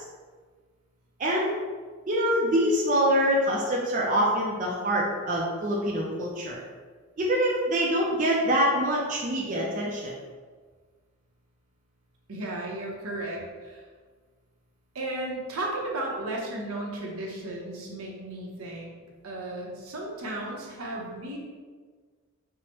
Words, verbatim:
And, you know, these smaller customs are often the heart of Filipino culture, even if they don't get that much media attention.